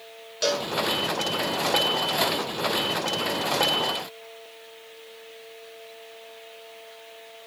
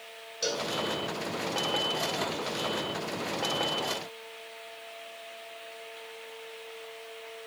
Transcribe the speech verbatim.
(no speech)